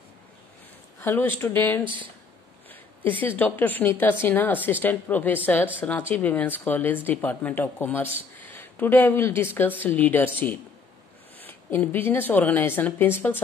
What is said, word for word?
Hello students, this is Doctor Sunita Sinha, Assistant Professor, Ranchi Women's College, Department of Commerce. Today I will discuss leadership. In business organization, principles